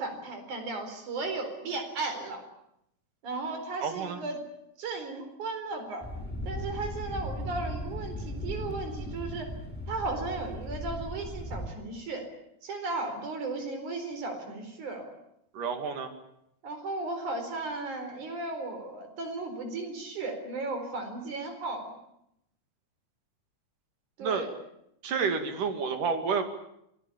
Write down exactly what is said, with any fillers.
反派干掉所有恋爱脑。然后它是一个阵营欢乐本，但是它现在我遇到了一个问题，第一个问题就是它好像有一个叫做微信小程序，现在好像都流行微信小程序了。然后呢？然后我好像因为我登录不进去，没有房间号。那这个你问我的话，我也